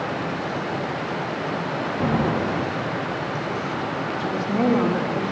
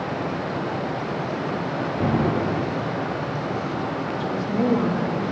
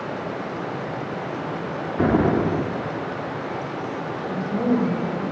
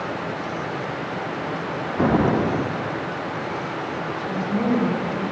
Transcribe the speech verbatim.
Okay.